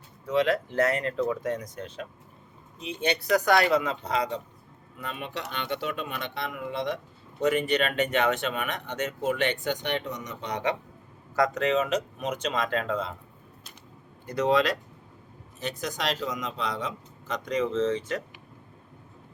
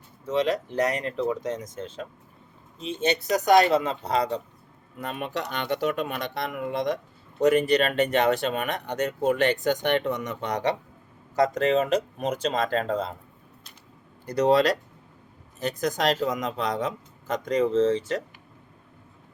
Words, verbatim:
ഇതുപോലെ ലൈൻ ഇട്ട് കൊടുത്തതിന് ശേഷം ഈ എക്സസ് ആയി വന്ന ഭാഗം നമുക്ക് അകത്തോട്ട് മടക്കാനുള്ളത് ഒരു ഇഞ്ച് രണ്ട് ഇഞ്ച് ആവശ്യമാണ്. അതിൽ കൂടുതൽ എക്സസ് ആയിട്ട് വന്ന ഭാഗം കത്രിക കൊണ്ട് മുറിച്ച് മാറ്റേണ്ടതാണ്. ഇതുപോലെ എക്സസ് ആയിട്ട് വന്ന ഭാഗം കത്രിക ഉപയോഗിച്ച്